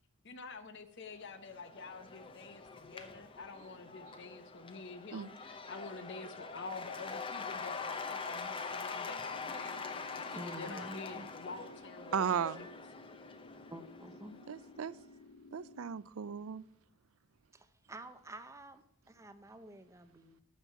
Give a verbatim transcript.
You know how when they tell y'all that like y'all just dance together? I don't want to just dance with me and him. I want to dance with all the other people that are in long-term Uh huh. relationships. That's that's that sound cool. I I how my wedding gonna be.